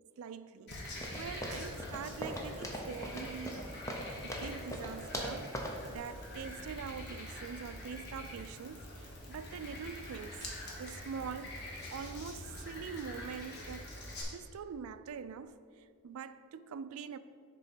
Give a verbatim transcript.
slightly. But it's hard like when it's really a big disaster that tasted our patience or taste our patience. But the little things, the small, almost silly moments that just don't matter enough, but to complain